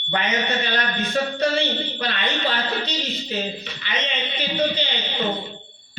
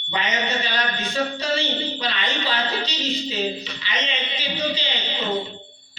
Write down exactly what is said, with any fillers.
बाहेर तर त्याला दिसत तर नाही, पण आई पाहते ते दिसते, आई ऐकते तो ते ऐकतो.